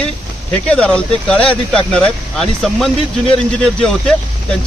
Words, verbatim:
ठेकेदाराला ते कळ्या आधी टाकणार आहेत आणि संबंधित ज्युनियर इंजिनियर जे होते त्यांच्या